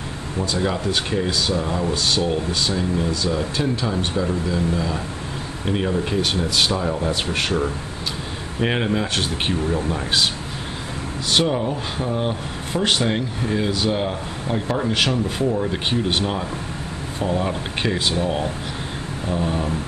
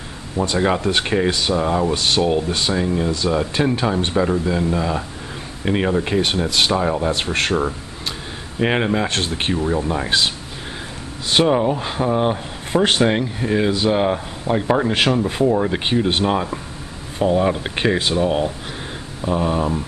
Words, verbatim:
Once I got this case, uh, I was sold. This thing is uh, ten times better than uh, any other case in its style, that's for sure. And it matches the queue real nice. So, uh, first thing is, uh, like Barton has shown before, the queue does not fall out of the case at all. Um,